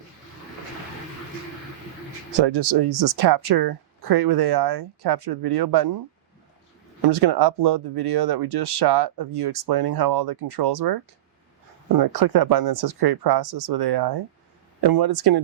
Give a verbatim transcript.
So I just I use this capture, create with A I, capture the video button. I'm just going to upload the video that we just shot of you explaining how all the controls work. I'm going to click that button that says create process with A I. And what it's going to